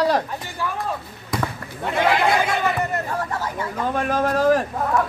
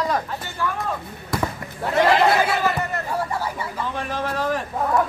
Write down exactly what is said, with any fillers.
Over, over, over.